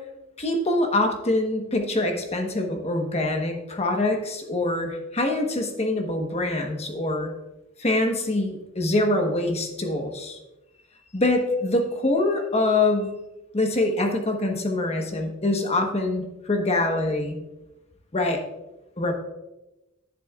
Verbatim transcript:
People often picture expensive organic products or high-end sustainable brands or fancy zero-waste tools. But the core of, let's say, ethical consumerism is often frugality, right?